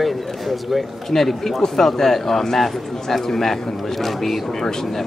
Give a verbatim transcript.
It feels great. Gennady, people felt that uh, Matt, Matthew Macklin was going to be the person that